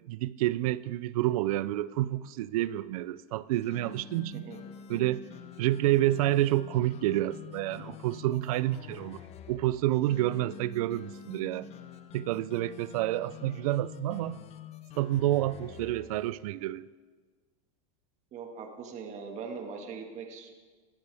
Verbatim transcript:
gidip gelme gibi bir durum oluyor. Yani böyle full fokus izleyemiyorum evde. Statta izlemeye alıştığım için böyle replay vesaire çok komik geliyor aslında yani. O pozisyonun kaydı bir kere olur. O pozisyon olur, görmezsen görmemişsindir yani. Tekrar izlemek vesaire aslında güzel aslında ama stadın da o atmosferi vesaire hoşuma gidiyor benim. Yok haklısın yani. Ben de maça gitmek istiyorum.